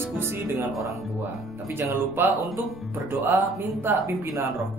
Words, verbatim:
diskusi dengan orang tua. Tapi jangan lupa untuk berdoa minta pimpinan Roh